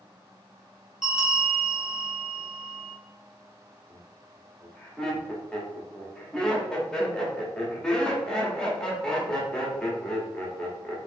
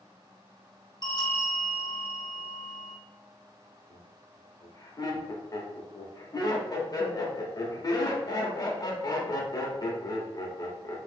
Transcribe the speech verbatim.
(no speech)